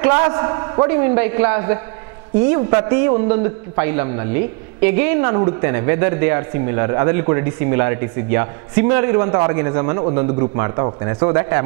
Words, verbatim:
Class, what you mean by class? ಈ ಪ್ರತಿ ಒಂದೊಂದು ಫೈಲಮ್ನಲ್ಲಿ ಎಗೇನ್ ನಾನು ಹುಡುಕ್ತೇನೆ ವೆದರ್ ದೇ ಆರ್ ಸಿಮಿಲರ್, ಅದರಲ್ಲಿ ಕೂಡ ಡಿಸಿಮಿಲಾರಿಟೀಸ್ ಇದೆಯಾ, ಸಿಮಿಲರ್ ಇರುವಂಥ ಆರ್ಗನಿಸಮ್ ಅನ್ನು ಒಂದೊಂದು ಗ್ರೂಪ್ ಮಾಡ್ತಾ ಹೋಗ್ತೇನೆ. So that